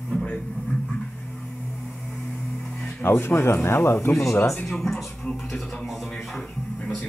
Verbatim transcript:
A última janela, eu tô no lugar. Eu acendi algumas por ter tratado mal da minha filha. Mesmo assim,